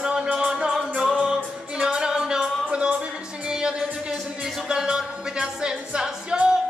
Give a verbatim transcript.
No, no, no, no, y no, no, no. Cuando vivir sin ella desde que sentí su calor, bella sensación.